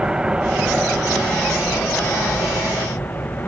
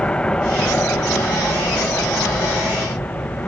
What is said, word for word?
(no speech)